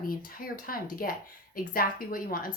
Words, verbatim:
the entire time to get exactly what you want. And